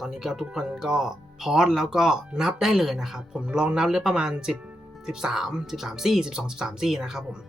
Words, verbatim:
ตอนนี้ก็ทุกคนก็พอสแล้วก็นับได้เลยนะครับผมลองนับเลยประมาณสิบ สิบสาม สิบสามซี่ สิบสอง สิบสามซี่นะครับผม